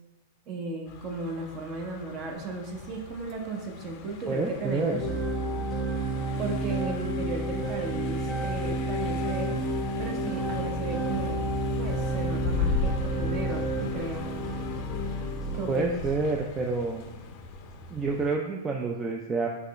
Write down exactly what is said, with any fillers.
eh, como la forma de enamorar, o sea, no sé si es como la concepción cultural que tenemos, porque en el interior del país eh, también se ve, pero sí, allá se ve como, pues, se nota más que otros videos, creo. Puede ser, pero yo creo que cuando se, se ha